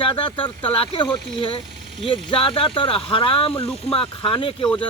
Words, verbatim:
ज़्यादातर तलाक़ें होती है ये ज़्यादातर हराम लुकमा खाने के वजह